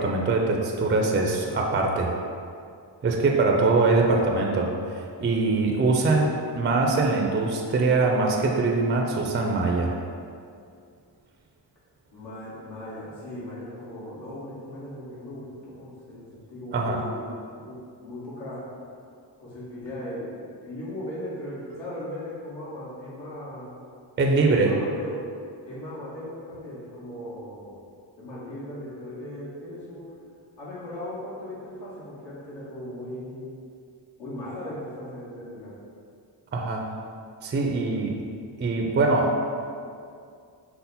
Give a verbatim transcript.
departamento de texturas es aparte. Es que para todo hay departamento. Y usan más en la industria, más que tres D Max, usan Maya. Ma- Maya, sì, ma io no, Maya non mi molto, se sentivo Ajá. muy, muy poca posibilidad. eh, Vi un momento, pero claro, el momento es como ama- es más, Es es más libre. amateur, es más amateur exactamente, como es más libre también, pero eh, tiene su, ha mejorado en cuanto a la interfaz, porque antes era como muy, muy mala la interfaz de tres D Max. Ajá. Sí, y, y bueno,